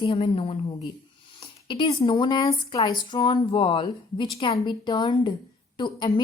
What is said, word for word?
ती हमें नोन होगी. It is known as klystron valve which can be turned to emit